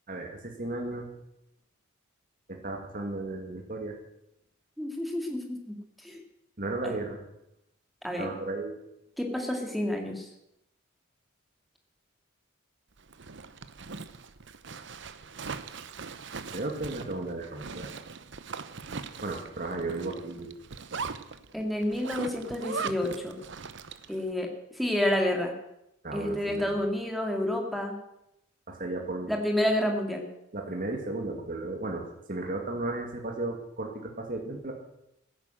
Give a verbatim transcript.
A ver, hace cien años que estaba pasando en la historia, no era una guerra, A estaba por ver, ahí. ¿qué pasó hace cien años? Creo que en la Segunda Guerra Mundial. Bueno, pero ajá, yo vivo aquí. En el mil novecientos dieciocho. Eh, sí, era la guerra. Ah, bueno, Este, de sí, Estados Unidos, Europa, pasé ya por la Primera Guerra Mundial. la primera y segunda, porque luego, bueno, si me quedo tan en ese espacio cortico espacio de tiempo,